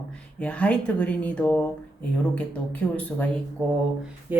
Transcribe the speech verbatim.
예, 하이트 그린이도 예, 이렇게 또 키울 수가 있고, 예,